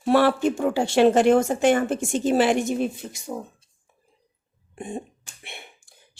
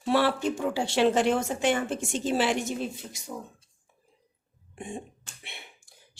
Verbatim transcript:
माँ आपकी प्रोटेक्शन करे। हो सकता है यहाँ पे किसी की मैरिज भी फिक्स हो।